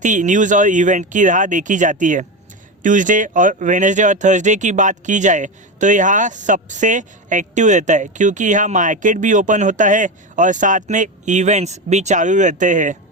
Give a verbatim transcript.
News और event की राह देखी जाती है। ट्यूसडे और वेडनेसडे और थर्सडे की बात की जाए तो यहाँ सबसे एक्टिव रहता है, क्योंकि यहाँ मार्केट भी ओपन होता है और साथ में इवेंट्स भी चालू रहते हैं।